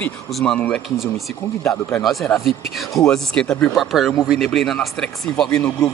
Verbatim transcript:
Os mano é quinze, eu me se convidado pra nós era V I P. Ruas esquenta, beer papel, movie neblina nas tracks, se envolve no groove.